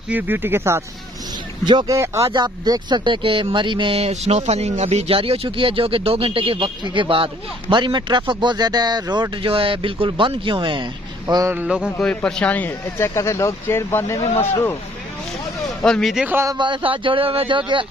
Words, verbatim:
Pure beauty के साथ, जो कि आज आप देख सकते हैं कि मरी में स्नोफॉलिंग अभी जारी हो चुकी है, जो कि दो घंटे के वक्त के बाद। मरी में ट्रैफिक बहुत ज़्यादा है, रोड जो है बिल्कुल बंद किए हुए हैं और लोगों को परेशानी है। चेक करते लोग चेयर बांधने में मसरूफ और मीडिया को हमारे साथ जोड़े हुए हैं, जो कि